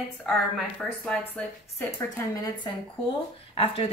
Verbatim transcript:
Are my first slide slip, sit for ten minutes and cool. After